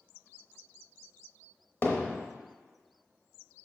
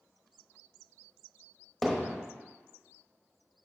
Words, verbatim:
(no speech)